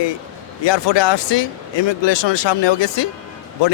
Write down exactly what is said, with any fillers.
এয়ারপোর্টে আসছি, ইমিগ্রেশনের সামনেও গেছি।